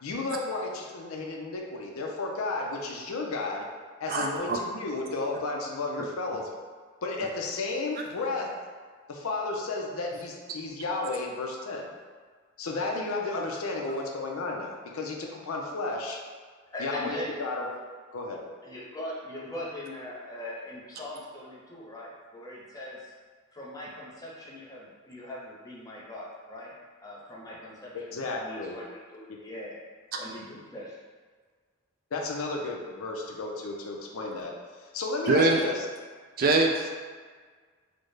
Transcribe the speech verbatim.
You love righteousness and hated iniquity. Therefore, God, which is your God, has anointed you with the oil of gladness above your fellows. But at the same breath, the Father says that he's he's Yahweh in verse ten. So now that you have the understanding of what's going on now, because he took upon flesh, and Yahweh, then, God, go ahead. You've got you've got in uh, uh, in Psalms twenty-two, right, where it says, "From my conception you have you have been my God," right? Uh, from my conception. Exactly. Yeah. That's another good verse to go to to explain that. So let me James, ask you this. James,